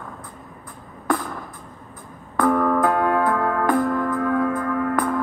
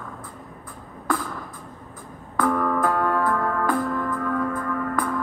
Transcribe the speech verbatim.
(no speech)